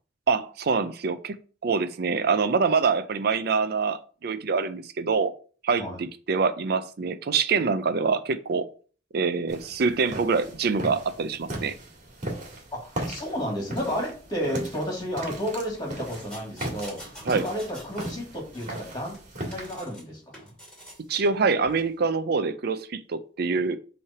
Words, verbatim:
あ、そうなんですよ。結構ですね、あの、まだまだやっぱりマイナーな領域ではあるんですけど、入ってはきてはいますね。都市圏なんかでは結構、えー数店舗ぐらいジムがあったりしますね。あ、そうなんです。なんかあれって、ちょっと私、あの動画でしか見たことないんですけど、はい。あれからクロスフィットっていうなんか団体があるんですか？一応、はい、アメリカの方でクロスフィットっていう